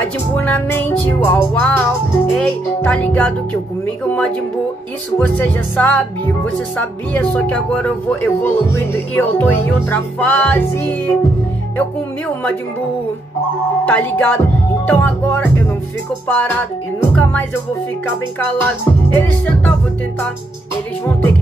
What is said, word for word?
Majin Buu na mente, uau, uau. Ei, tá ligado que eu comigo, Majin Buu, isso você já sabe. Você sabia, só que agora eu vou evoluindo e eu tô em outra fase. Eu comi o Majin Buu, tá ligado? Então agora eu não fico parado e nunca mais eu vou ficar bem calado. Eles tentam, vou tentar, eles vão ter que